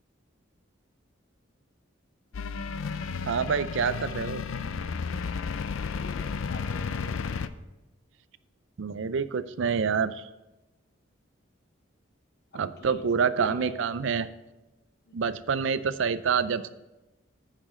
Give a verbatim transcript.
हाँ भाई, क्या कर रहे हो? मैं भी कुछ नहीं यार। अब तो पूरा काम ही काम है। बचपन में ही तो सही था जब